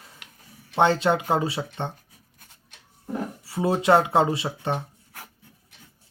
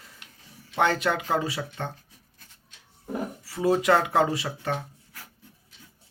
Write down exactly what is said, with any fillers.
pie chart काढू शकता, flow chart काढू शकता,